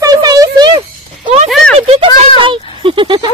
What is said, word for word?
Saysay, sis! Oh, yeah. Dito, Saysay!